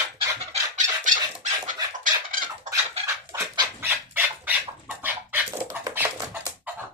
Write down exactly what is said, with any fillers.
(no speech)